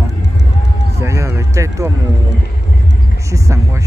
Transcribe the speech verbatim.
giờ giờ phải chạy tua mù xí sẵn qua